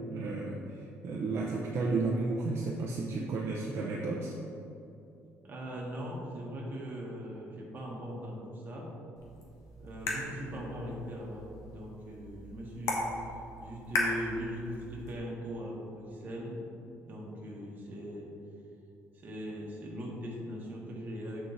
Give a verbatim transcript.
La capitale de l'amour, je sais pas si tu connais cette anecdote. Ah non, c'est vrai que euh, j'ai pas encore entendu ça, euh, vu que je suis pas encore arrivé là-bas. Donc euh, je me suis juste, euh, j'ai juste fait un tour à Bruxelles. Donc euh, c'est c'est c'est l'autre destination que j'ai